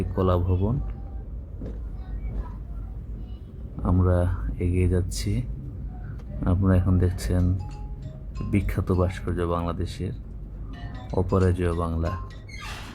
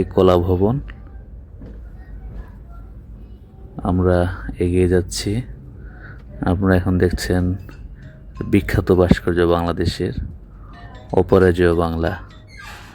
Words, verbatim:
কলা ভবন। আমরা এগিয়ে যাচ্ছি। আপনারা এখন দেখছেন বিখ্যাত ভাস্কর্য বাংলাদেশের অপরাজেয় বাংলা।